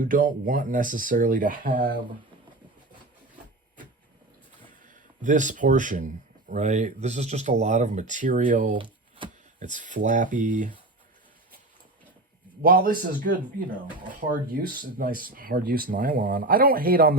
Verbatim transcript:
You don't want necessarily to have this portion, right? This is just a lot of material. It's flappy. While this is good, you know, hard use, nice hard use nylon, I don't hate on